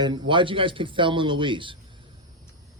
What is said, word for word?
And why did you guys pick Thelma and Louise?